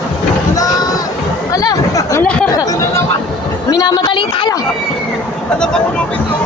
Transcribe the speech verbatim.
Wala! Wala! Minamadali tayo! Ano ba